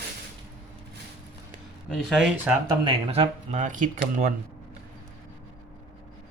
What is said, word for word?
เราจะใช้สามตำแหน่งนะครับมาคิดคำนวณ